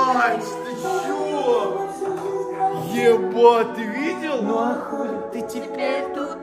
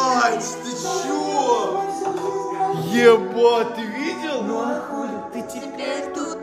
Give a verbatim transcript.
Ать, ты чё? Ебать, ты видел? Нахуй, ты теперь тут.